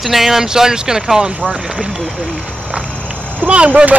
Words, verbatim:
to name him, so I'm just gonna call him Burger. Come on, Burger.